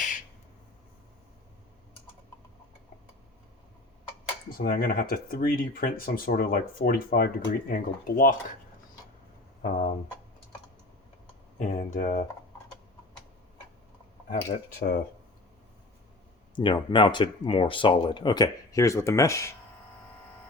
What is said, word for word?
So then I'm going to have to three D print some sort of like forty-five degree angle block. Um, and uh, have it, uh, you know, mounted more solid. Okay, here's with the mesh.